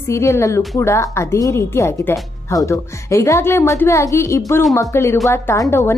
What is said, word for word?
Serial ನಲ್ಲೂ ಕೂಡ ಅದೇ ರೀತಿ ಆಗಿದೆ. ಹೌದು, ಈಗಾಗಲೇ ಮದುವೆ ಆಗಿ ಇಬ್ಬರು ಮಕ್ಕಳಿರುವ ತಾಂಡವನ